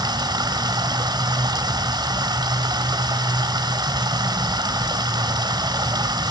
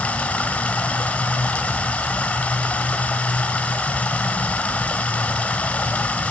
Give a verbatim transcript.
(no speech)